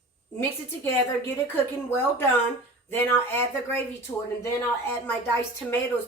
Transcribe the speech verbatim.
Mix it together, get it cooking well done. Then I'll add the gravy to it, and then I'll add my diced tomatoes